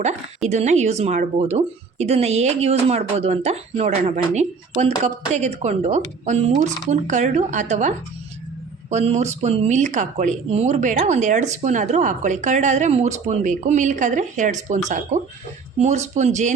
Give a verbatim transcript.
ಕೂಡ ಇದನ್ನು ಯೂಸ್ ಮಾಡ್ಬೋದು. ಇದನ್ನು ಹೇಗೆ ಯೂಸ್ ಮಾಡ್ಬೋದು ಅಂತ ನೋಡೋಣ ಬನ್ನಿ. ಒಂದು ಕಪ್ ತೆಗೆದುಕೊಂಡು ಒಂದು ಮೂರು ಸ್ಪೂನ್ ಕರ್ಡು ಅಥವಾ ಒಂದು ಮೂರು ಸ್ಪೂನ್ ಮಿಲ್ಕ್ ಹಾಕ್ಕೊಳ್ಳಿ. ಮೂರು ಬೇಡ, ಒಂದು ಎರಡು ಸ್ಪೂನ್ ಆದರೂ ಹಾಕ್ಕೊಳ್ಳಿ. ಕರ್ಡಾದರೆ ಮೂರು ಸ್ಪೂನ್ ಬೇಕು, ಮಿಲ್ಕ್ ಆದರೆ ಎರಡು ಸ್ಪೂನ್ ಸಾಕು. ಮೂರು ಸ್ಪೂನ್ ಜೇನು